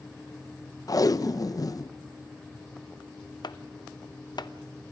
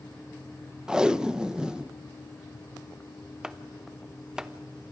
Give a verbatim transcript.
(no speech)